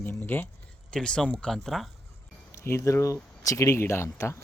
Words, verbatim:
ನಿಮಗೆ ತಿಳಿಸೋ ಮುಖಾಂತರ ಇದ್ರ ಚಿಗಡಿ ಗಿಡ ಅಂತ